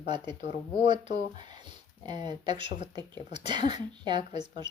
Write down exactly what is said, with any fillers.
дбати ту роботу. Так що от таке от, як ви зможете.